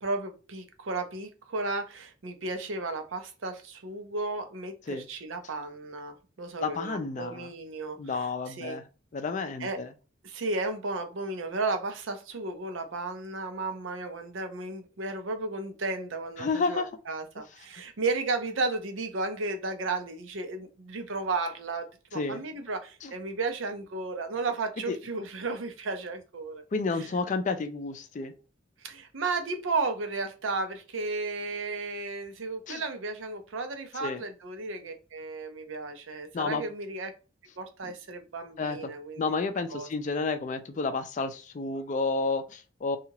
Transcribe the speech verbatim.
Proprio piccola, piccola, mi piaceva la pasta al sugo, Sì. metterci la panna. Lo so La che è un panna? abominio. No Sì. vabbè, È veramente? sì, è un po' un abominio, però la pasta al sugo con la panna, mamma mia quando ero mi ero proprio contenta quando la facevo a casa. Mi è ricapitato, ti dico, anche da grande, dice ehm, riprovarla. Ho detto: "Ma Sì. fammi riprova" e mi piace ancora. Non la faccio Quindi più, però mi piace ancora. quindi non sono cambiati i gusti. Ma di poco in realtà, perché seco quella mi piace anche ho provato a rifarla Sì. e devo dire che che mi piace. No, Sarà che ma mi ri e riporta a essere bambina, Certo. No, quindi ma io penso sì, in qualcosa. generale come hai detto tu, la pasta al sugo o